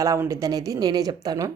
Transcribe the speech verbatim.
ఎలా ఉండిద్ది అనేది నేనే చెప్తాను.